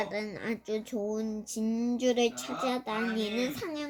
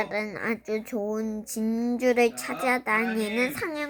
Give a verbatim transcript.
아주 좋은 진주를 찾아다니는 상인